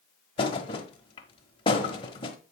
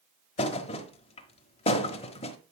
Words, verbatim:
(no speech)